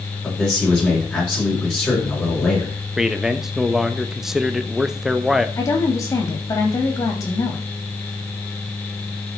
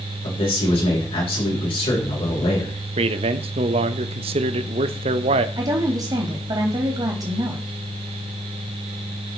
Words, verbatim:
Of this he was made absolutely certain a little later. Great Event no longer considered it worth their while. I don't understand it, but I'm very glad to know it.